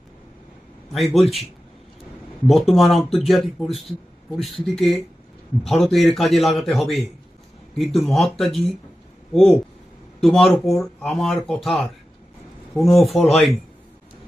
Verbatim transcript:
আমি বলছি, বর্তমান আন্তর্জাতিক পরিস্থিতি পরিস্থিতিকে ভারতের কাজে লাগাতে হবে, কিন্তু মহাত্মাজি ও তোমার ওপর আমার কথার কোনো ফল হয়নি।